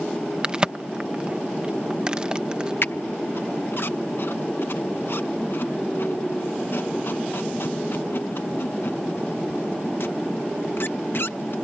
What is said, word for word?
(no speech)